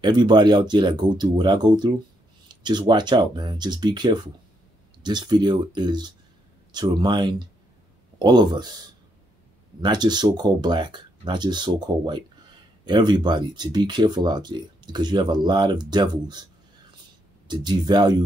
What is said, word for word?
everybody out there that go through what I go through, just watch out, man. Just be careful. This video is to remind all of us, not just so-called black, not just so-called white, everybody to be careful out there, because you have a lot of devils to devalue